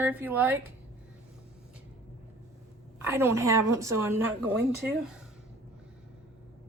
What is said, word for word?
if you like. I don't have them, so I'm not going to.